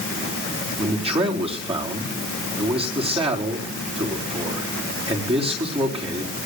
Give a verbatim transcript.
When the trail was found, there was the saddle to look for, and this was located